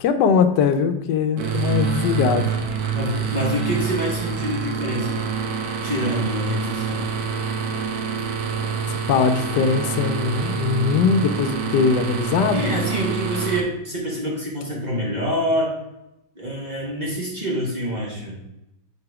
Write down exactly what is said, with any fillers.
Que é bom até, viu? Porque é mais desligado. Mas o que que você mais sentiu de diferença tirando a rede social? Você fala a diferença em mim depois de ter analisado? É, assim, o que você, você percebeu que se concentrou melhor? É, nesse estilo, assim, eu acho.